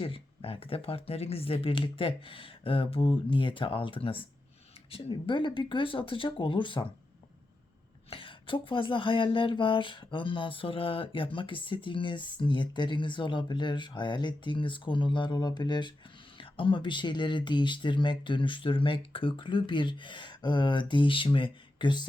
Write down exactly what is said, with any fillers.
Belki de partnerinizle birlikte e, bu niyeti aldınız. Şimdi böyle bir göz atacak olursam, çok fazla hayaller var. Ondan sonra yapmak istediğiniz niyetleriniz olabilir, hayal ettiğiniz konular olabilir. Ama bir şeyleri değiştirmek, dönüştürmek, köklü bir e, değişimi göster.